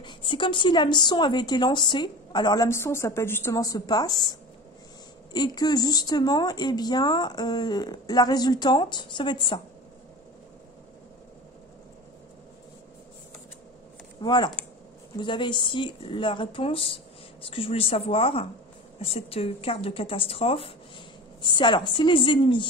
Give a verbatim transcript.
C'est comme si l'hameçon avait été lancé. Alors l'hameçon, ça peut être justement ce passe. Et que justement, eh bien, euh, la résultante, ça va être ça. Voilà. Vous avez ici la réponse, ce que je voulais savoir, à cette carte de catastrophe. C'est alors, c'est les ennemis.